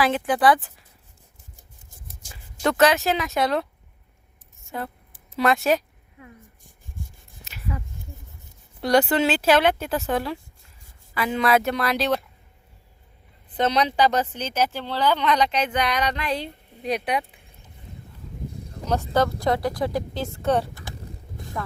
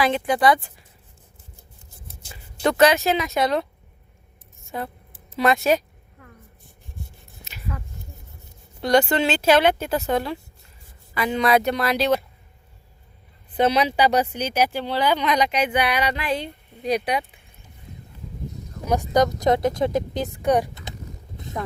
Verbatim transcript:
सांगितल्यात आज. तू करशील ना शालू? साप मासे लसूण मी ठेवल्यात तिथं सोलून. आणि माझ्या मांडीवर समंता बसली त्याच्यामुळं मला काही जायला नाही भेटत. मस्त छोटे छोटे पीस कर.